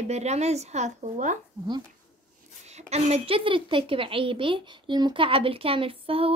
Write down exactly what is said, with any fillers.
بالرمز هذا هو. أما الجذر التكعيبي للمكعب الكامل فهو